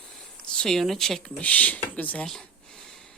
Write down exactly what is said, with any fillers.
Suyunu çekmiş. Güzel.